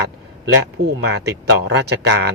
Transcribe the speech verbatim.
และผู้มาติดต่อราชการ